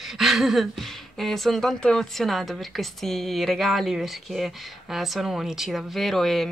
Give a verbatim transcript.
E sono tanto emozionata per questi regali perché eh, sono unici davvero e